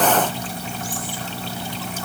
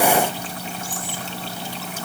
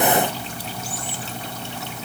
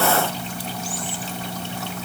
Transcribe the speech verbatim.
(no speech)